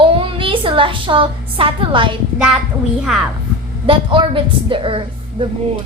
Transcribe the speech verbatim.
only celestial satellite that we have that orbits the Earth, the Moon.